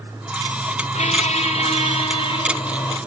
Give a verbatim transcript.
(no speech)